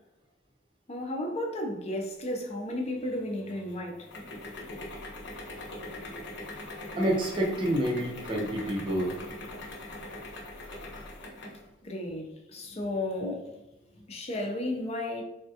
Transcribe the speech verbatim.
Uh, how about the guest list? How many people do we need to invite? I'm expecting maybe twenty people. Great. So, shall we invite